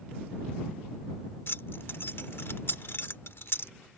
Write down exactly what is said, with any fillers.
(no speech)